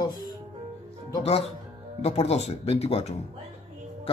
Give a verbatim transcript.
dos por doce, veinticuatro.